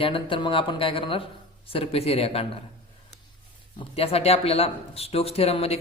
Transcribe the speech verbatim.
त्यानंतर मग आपण काय करणार, सरफेस एरिया काढणार. मग त्यासाठी आपल्याला स्टोक्स थेरम मध्ये